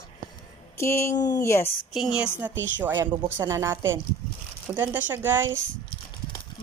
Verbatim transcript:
King Yes. King Yes na tissue. Ayan, bubuksan na natin. Maganda siya, guys.